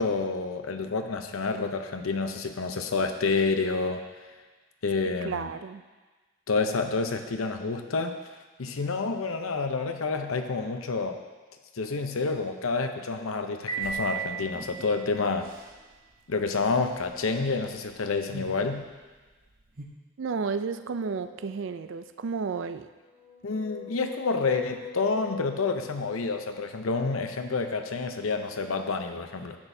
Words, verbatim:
el rock nacional, rock argentino, no sé si conoces Soda Stereo, eh, Claro. todo, esa, todo ese estilo nos gusta. Y si no, bueno, nada, la verdad es que ahora hay como mucho, si te soy sincero, como cada vez escuchamos más artistas que no son argentinos, o sea, todo el tema, lo que llamamos cachengue, no sé si ustedes le dicen igual. No, ese es como, ¿qué género? Es como el... Mm, Y es como reggaetón, pero todo lo que se ha movido, o sea, por ejemplo, un ejemplo de cachengue sería, no sé, Bad Bunny, por ejemplo.